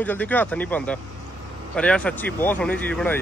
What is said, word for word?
जल्दी कोई हथ नहीं पाता। पर यार सच्ची बहुत सोहनी चीज़ बनाई।